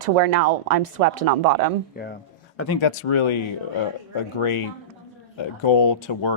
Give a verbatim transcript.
to where now I'm swept and on bottom. Yeah, I think that's really a, a great uh, goal to work